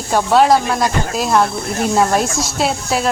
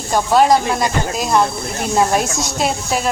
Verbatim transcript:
ಕಬ್ಬಾಳಮ್ಮನ ಕಥೆ ಹಾಗೂ ಇಲ್ಲಿನ ವೈಶಿಷ್ಟ್ಯತೆಗಳು